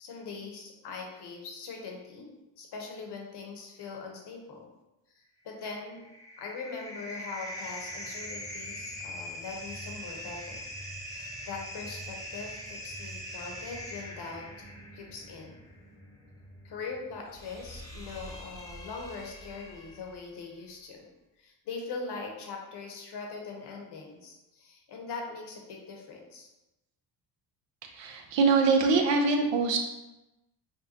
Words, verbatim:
Some days I crave certainty, especially when things feel unstable. But then I remember how past uncertainties uh, led me somewhere better. That perspective keeps me grounded when doubt creeps in. Career plot twists no uh, longer scare me the way they used to. They feel like chapters rather than endings, and that makes a big difference. You know, lately I've been also